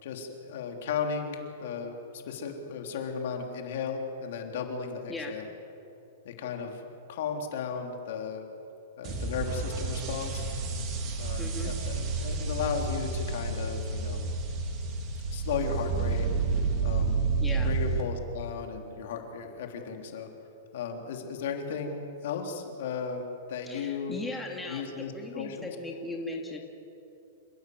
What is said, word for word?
Just, uh, counting a specific a certain amount of inhale and then doubling the Yeah. exhale. It kind of calms down the, uh, the nervous system response. Um, Mhm. and then it allows you to kind of, you know, slow your heart rate, um, Yeah. bring your pulse down and your heart rate, everything. So, um, is is there anything else, uh, that you Yeah, now use in the these breathing situations? technique you mentioned